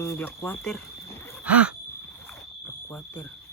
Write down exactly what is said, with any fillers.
Blackwater. Ha? Blackwater.